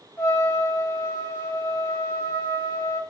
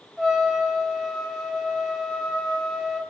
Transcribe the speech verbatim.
(no speech)